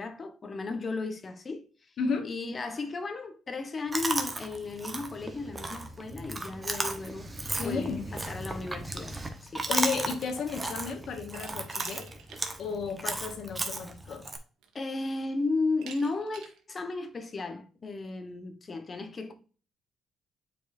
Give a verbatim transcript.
por lo menos yo lo hice así. Uh-huh. Y así que bueno, trece años en, en el mismo colegio, en la misma escuela, y ya de ahí luego pude pasar a la universidad. Sí. Oye, ¿y te hacen examen para entrar al bachiller o pasas en automático? Eh, no un examen especial. Eh, sí, tienes que